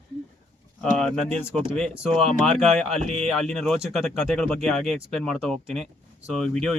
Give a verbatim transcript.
ನಂದಿ ಹಿಲ್ಸ್ಗೆ ಹೋಗ್ತೀವಿ. ಸೊ ಆ ಮಾರ್ಗ ಅಲ್ಲಿ ಅಲ್ಲಿನ ರೋಚಕ ಕಥೆಗಳ ಬಗ್ಗೆ ಹಾಗೆ ಎಕ್ಸ್ಪ್ಲೇನ್ ಮಾಡ್ತಾ ಹೋಗ್ತೀನಿ. So video